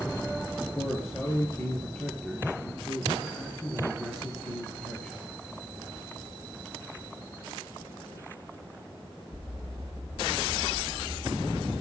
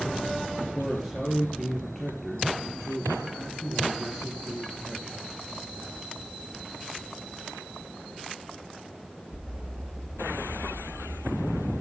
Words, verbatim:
For a Salient King Protector, choose an active and aggressive King Protection.